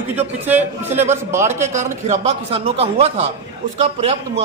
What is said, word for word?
कि जो पिछले पिछले वर्ष बाढ़ के कारण खिरब्बा किसानों का हुआ था उसका पर्याप्त